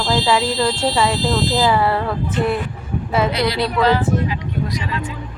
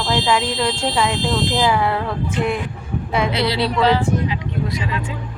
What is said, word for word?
সবাই দাঁড়িয়ে রয়েছে গাড়িতে উঠে, আর হচ্ছে গাড়িতে উঠে পড়েছি।